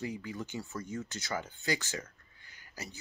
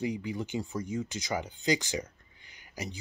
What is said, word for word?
be looking for you to try to fix her. And you